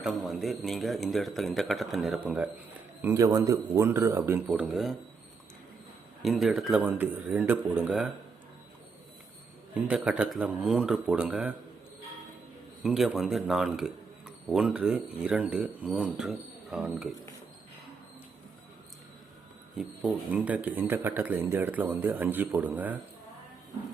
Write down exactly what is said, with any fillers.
இடம் வந்து நீங்கள் இந்த இடத்த இந்த கட்டத்தை நிரப்புங்க. இங்கே வந்து ஒன்று அப்படின்னு போடுங்க. இந்த இடத்துல வந்து ரெண்டு போடுங்க. இந்த கட்டத்தில் மூன்று போடுங்க. இங்கே வந்து நான்கு. ஒன்று இரண்டு மூன்று நான்கு. இப்போது இந்த இந்த கட்டத்தில் இந்த இடத்துல வந்து அஞ்சு போடுங்க.